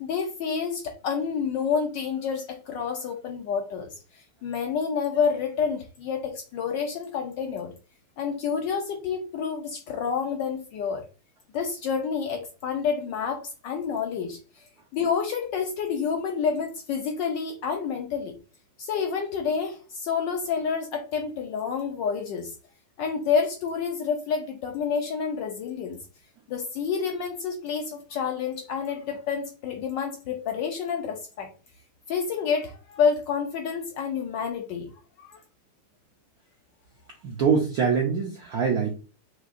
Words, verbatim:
They faced unknown dangers across open waters. Many never returned, yet exploration continued, and curiosity proved strong than fear. This journey expanded maps and knowledge. The ocean tested human limits physically and mentally. So, even today, solo sailors attempt long voyages, and their stories reflect determination and resilience. The sea remains a place of challenge and it depends, pre- demands preparation and respect. Facing it builds confidence and humanity. Those challenges highlight